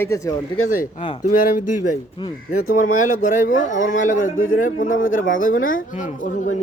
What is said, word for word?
ঠিক আছে তুমি আর আমি দুই ভাই তোমার মায়ের লোক ঘরাইবো আমার মায়ের লোক দুই জনের পনেরো করে ভাগ হইবে না